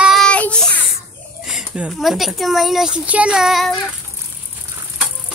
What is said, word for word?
guys. Muntik to my channel.